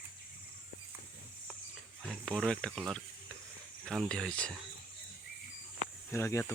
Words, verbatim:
অনেক বড় একটা কলার কান্দি হয়েছে। এর আগে এত